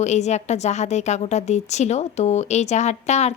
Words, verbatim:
এই যে একটা জাহাজের কাকুটা দিচ্ছিল, তো এই জাহাজটা আর